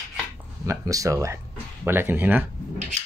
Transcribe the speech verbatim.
مستوى واحد، ولكن هنا